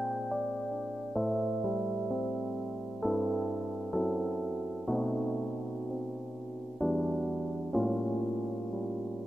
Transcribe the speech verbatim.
(no speech)